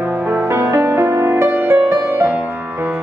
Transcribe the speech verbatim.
(no speech)